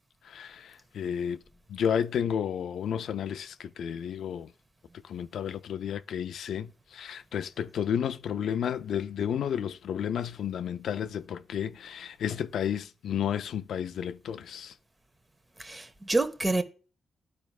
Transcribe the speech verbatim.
Eh, yo ahí tengo unos análisis que te digo, o te comentaba el otro día que hice respecto de unos problemas, de, de uno de los problemas fundamentales de por qué este país no es un país de lectores. Yo creo